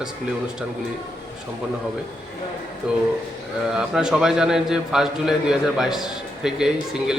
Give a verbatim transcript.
স্কুলে অনুষ্ঠানগুলি সম্পন্ন হবে। তো আপনারা সবাই জানেন যে ফার্স্ট জুলাই দুই হাজার বাইশ থেকেই সিঙ্গেল